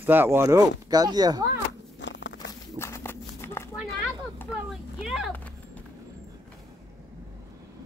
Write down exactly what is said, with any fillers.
that one up, can you? What? When I was throwing you.